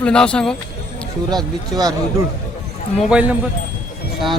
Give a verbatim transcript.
आपलं नाव सांगा. Shivraj बिचवार हिडूळ. Mobile number